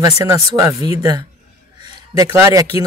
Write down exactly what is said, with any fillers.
vai ser na sua vida. Declare aqui no